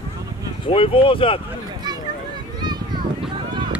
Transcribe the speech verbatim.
Mooie voorzet.